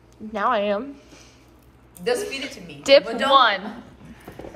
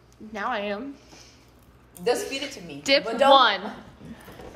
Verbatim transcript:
Now I am. Just feed it to me. Dip one.